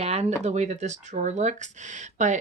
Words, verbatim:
And the way that this drawer looks, but